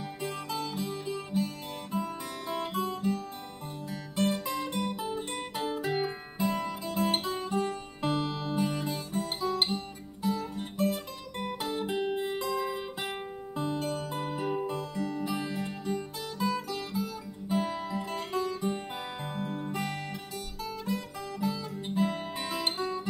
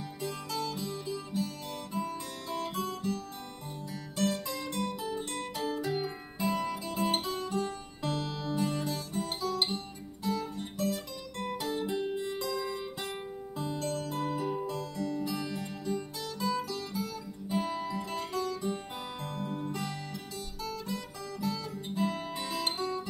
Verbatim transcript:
(no speech)